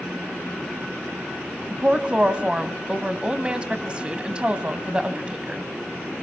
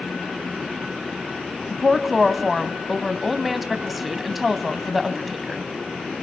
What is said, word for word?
Pour chloroform over an old man's breakfast food and telephone for the undertaker.